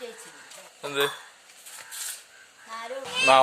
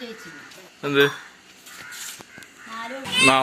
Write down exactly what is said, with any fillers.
എന്ത്